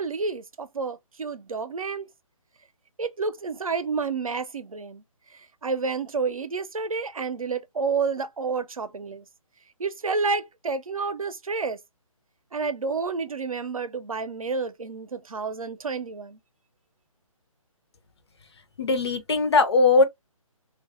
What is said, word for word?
list of uh, cute dog names. It looks inside my messy brain. I went through it yesterday and deleted all the odd shopping lists. It felt like taking out the stress, and I don't need to remember to buy milk in two thousand twenty-one. Deleting the old